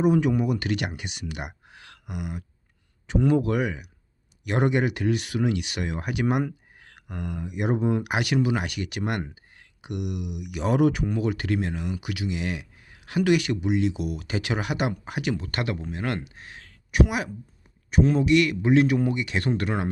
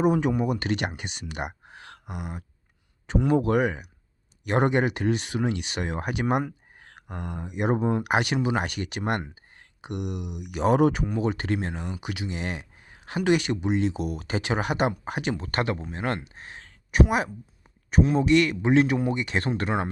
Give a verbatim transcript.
새로운 종목은 드리지 않겠습니다. 어, 종목을 여러 개를 드릴 수는 있어요. 하지만 어, 여러분 아시는 분은 아시겠지만 그 여러 종목을 드리면은 그 중에 한두 개씩 물리고 대처를 하다 하지 못하다 보면은 총알 종목이 물린 종목이 계속 늘어납니다.